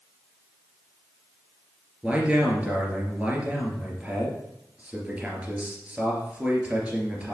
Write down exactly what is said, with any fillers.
Lie down, darling, lie down, my pet, said the Countess, softly touching the top